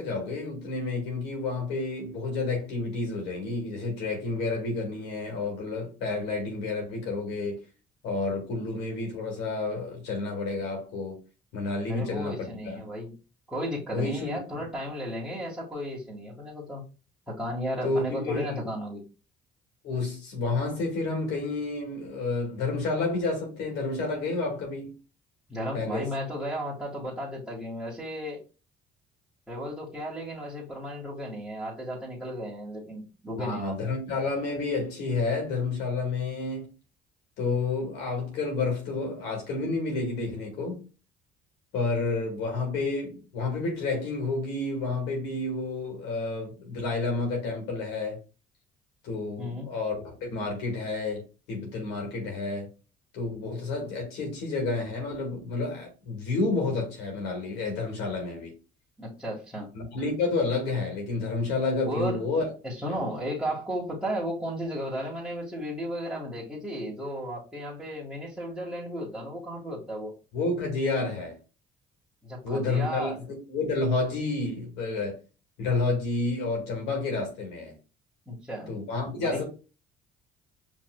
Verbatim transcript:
जाओगे उतने में, क्योंकि वहाँ पे बहुत ज़्यादा एक्टिविटीज़ हो जाएंगी, जैसे ट्रैकिंग वगैरह भी करनी है और पैराग्लाइडिंग वगैरह भी करोगे। और कुल्लू में भी थोड़ा सा चलना पड़ेगा आपको, मनाली में अरे वो चलना इश्यू नहीं पड़ेगा। है भाई, कोई दिक्कत कोई नहीं है इशू यार, नहीं थोड़ा है। टाइम ले लेंगे, ऐसा कोई इश्यू नहीं है अपने को तो। थकान यार, तो अपने को थोड़ी ना फिर थकान होगी। उस वहां से फिर हम कहीं अ, धर्मशाला भी जा सकते हैं। धर्मशाला गए हो आप कभी धर्म भाई, पहले मैं तो गया होता तो बता देता कि वैसे ट्रेवल तो किया है, लेकिन वैसे परमानेंट रुके नहीं है, आते जाते निकल गए हैं लेकिन रुके नहीं वहाँ हाँ, पे। धर्मशाला में भी अच्छी है। धर्मशाला में तो आजकल बर्फ तो आजकल भी नहीं मिलेगी देखने को, पर वहाँ पे वहाँ पे भी ट्रैकिंग होगी। वहाँ पे भी वो अ, दलाई लामा का टेम्पल है। तो हम्म। और वहाँ पे मार्केट है, तिब्बतन मार्केट है। तो बहुत सा अच्छी अच्छी जगह है, मतलब मतलब व्यू बहुत अच्छा है मनाली अ, धर्मशाला में भी। अच्छा अच्छा। मनाली का तो अलग है, लेकिन धर्मशाला का व्यू और वो ए, अच्छा सुनो, है। एक आपको पता है वो कौन सी जगह बता रहे, मैंने वैसे वीडियो वगैरह में देखी थी, तो आपके यहाँ पे मिनी स्विट्जरलैंड भी होता है ना, वो कहाँ पे होता है वो? वो खजियार है। जब वो धर्मशाला खजियार। से वो डलहौजी अ, डलहौजी और चंबा के रास्ते में है। अच्छा तो वहां भी जा भाई, सकते।